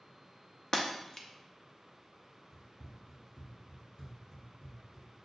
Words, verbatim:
(no speech)